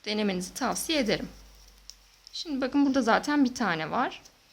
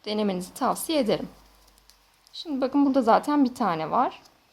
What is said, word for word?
denemenizi tavsiye ederim. Şimdi bakın burada zaten bir tane var.